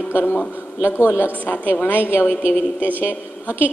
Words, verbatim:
કર્મ લગોલગ સાથે વણાઈ ગયા હોય તેવી રીતે છે. હકીકત